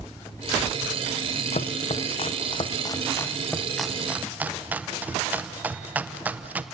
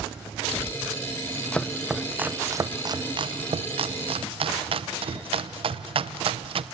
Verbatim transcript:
(no speech)